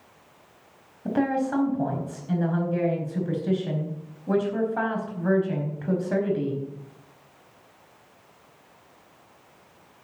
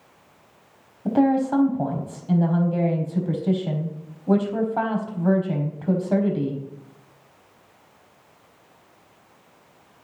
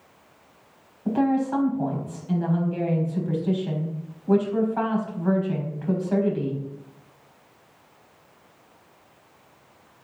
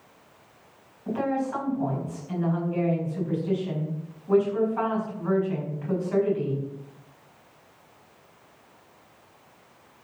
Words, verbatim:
But there are some points in the Hungarian superstition which were fast verging to absurdity.